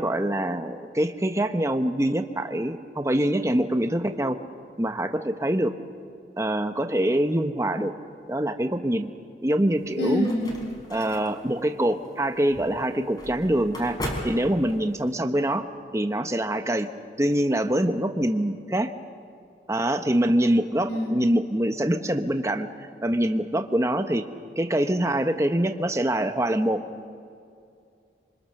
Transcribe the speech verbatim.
gọi là cái cái khác nhau duy nhất Hải, không phải duy nhất là một trong những thứ khác nhau mà Hải có thể thấy được, uh, có thể dung hòa được, đó là cái góc nhìn. Giống như kiểu uh, một cái cột, hai cây gọi là hai cây cột trắng đường ha, thì nếu mà mình nhìn song song với nó thì nó sẽ là hai cây. Tuy nhiên là với một góc nhìn khác, uh, thì mình nhìn một góc, nhìn một mình sẽ đứng sang một bên cạnh và mình nhìn một góc của nó thì cái cây thứ hai với cây thứ nhất nó sẽ là hòa làm một.